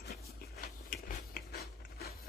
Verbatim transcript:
(no speech)